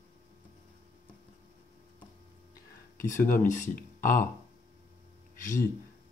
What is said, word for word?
qui se nomme ici A, J